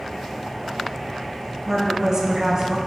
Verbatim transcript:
Margaret was perhaps